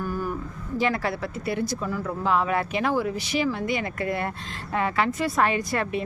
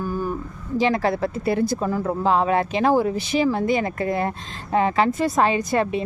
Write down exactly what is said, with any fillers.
எனக்கு அதை பற்றி தெரிஞ்சுக்கணுன்னு ரொம்ப ஆவலாக இருக்குது. ஏன்னா ஒரு விஷயம் வந்து எனக்கு கன்ஃபியூஸ் ஆகிடுச்சு அப்படின்னு